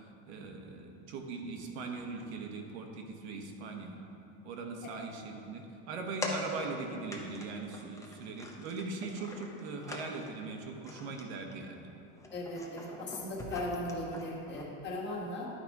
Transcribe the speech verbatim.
çok İspanyol ülkeleri, Portekiz ve İspanya, oranın sahil şeridinde arabayla arabayla da gidilebilir yani sürerek. Öyle bir şeyi çok çok hayal ederim yani, çok hoşuma giderdi yani. Evet, evet. Aslında karavan olabilir. Karavanla